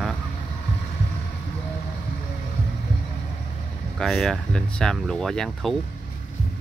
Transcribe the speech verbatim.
Cây linh sam lụa dáng thú.